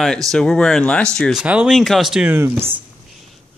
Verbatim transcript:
Alright, so we're wearing last year's Halloween costumes.